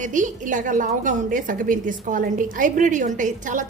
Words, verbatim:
ఇది ఇలాగ లావుగా ఉండే సగ్గుబియ్యం తీసుకోవాలండి. హైబ్రిడ్ ఉంటాయి, చాలా